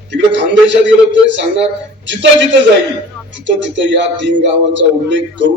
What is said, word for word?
तिकडे खानदेशात गेलो ते सांगणार, जिथं जिथं जाईल तिथं तिथं या तीन गावांचा उल्लेख करून